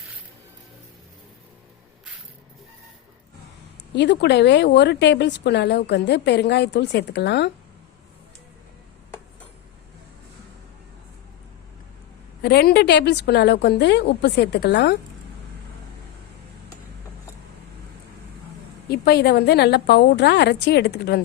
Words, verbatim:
இது கூடவே ஒரு டேபிள் ஸ்பூன் அளவுக்கு வந்து பெருங்காயத்தூள் சேர்த்துக்கலாம். ரெண்டு டேபிள் ஸ்பூன் அளவுக்கு வந்து உப்பு சேர்த்துக்கலாம். இப்போ இதை வந்து நல்லா பவுடரா அரைச்சி எடுத்துக்கிட்டு வந்து